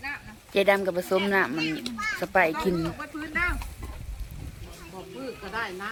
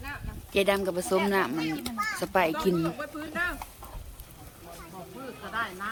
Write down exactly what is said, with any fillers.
เจดำกับผสมน้ำมันสไปกิน